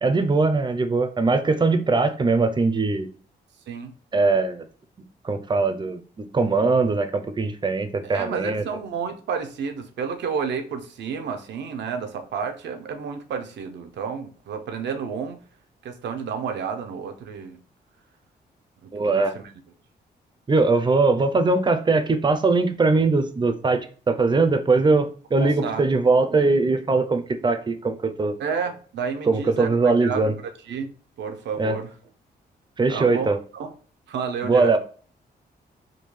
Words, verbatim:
É de boa, né? É de boa. É mais questão de prática mesmo, assim, de, Sim. como que fala, do, do comando, né? Que é um pouquinho diferente, a É, mas eles ferramenta. são muito parecidos. Pelo que eu olhei por cima, assim, né, dessa parte, é, é muito parecido. Então, aprendendo um, questão de dar uma olhada no outro e o que Boa, tem de é. semelhante. Viu? Eu vou, vou fazer um café aqui. Passa o link para mim do, do site que você tá fazendo. Depois eu, eu ligo para você de Passar. volta e, e falo como que tá aqui, como que eu tô, É, daí me como que eu diz tô aí como é que abre visualizando. pra ti, por É, favor. Tá fechou bom? então. Então, valeu, Boa, Jeff. Léo.